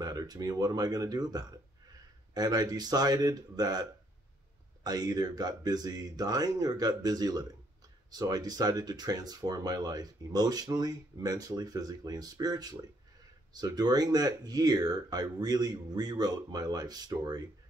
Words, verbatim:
matter to me, and what am I going to do about it? And I decided that I either got busy dying or got busy living. So I decided to transform my life emotionally, mentally, physically, and spiritually. So during that year, I really rewrote my life story